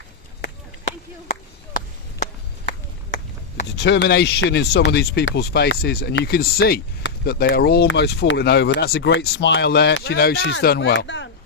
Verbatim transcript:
The determination in some of these people's faces, and you can see that they are almost falling over. That's a great smile there. She knows she's done well.